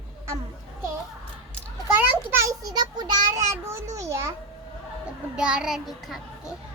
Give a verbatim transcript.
Um, Oke. Okay. Sekarang kita isi dapur darah dulu ya. Dapur darah di kaki.